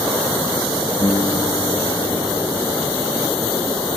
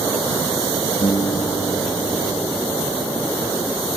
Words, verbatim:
(no speech)